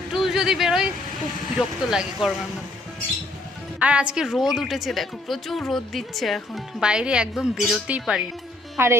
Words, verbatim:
একটু যদি বেরোয় খুব বিরক্ত লাগে গরমের মধ্যে। আর আজকে রোদ উঠেছে, দেখো প্রচুর রোদ দিচ্ছে, এখন বাইরে একদম বেরোতেই পারি। আর